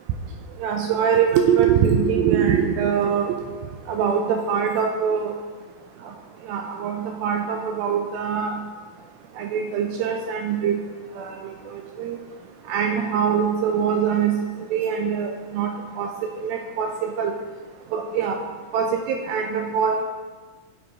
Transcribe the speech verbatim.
Yeah, so I remember thinking and uh, about the part of uh, uh, yeah about the part of about the agricultures and re- uh, reproachment and how it was unnecessary and uh, not possible not possible. But, yeah, positive and for